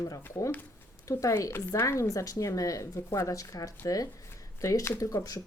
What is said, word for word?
roku. Tutaj zanim zaczniemy wykładać karty, to jeszcze tylko przypomnę,